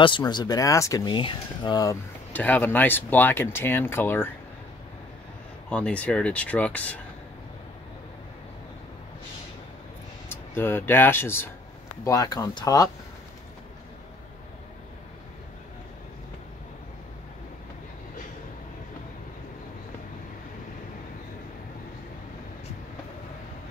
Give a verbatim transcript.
Customers have been asking me um, to have a nice black and tan color on these Heritage trucks. The dash is black on top.